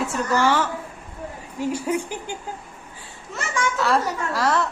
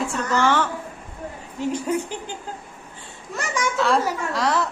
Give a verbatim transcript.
வச்சிருக்கோம்.